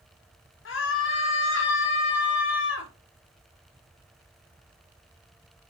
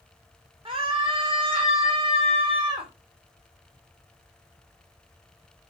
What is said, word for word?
(no speech)